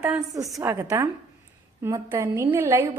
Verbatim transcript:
ಸುಸ್ವಾಗತ. ಮತ್ತು ನಿನ್ನೆ ಲೈವ್